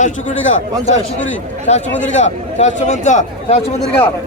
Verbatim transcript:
চারশো কোটি টাকা পঞ্চাশ কোটি চারশো পঞ্চাশ টাকা চারশো পঞ্চাশ চারশো পঞ্চাশ টাকা